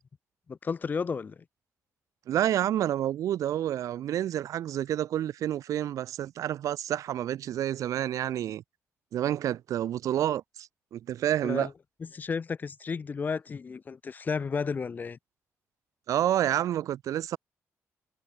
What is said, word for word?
بطلت رياضة ولا ايه؟ لا يا عم انا موجود اهو، يا عم بننزل حجز كده كل فين وفين، بس انت عارف بقى الصحة ما بقتش زي زمان يعني. زمان كانت بطولات، انت فاهم أنا بقى. لسه شايف لك ستريك دلوقتي، كنت في لعب بادل ولا ايه؟ اه يا عم كنت لسه